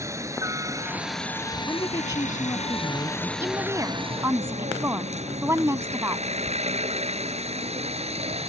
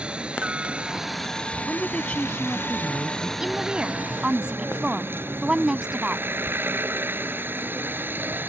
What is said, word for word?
When did you choose to watch it? In the rear, on the second floor, the one next to Bob.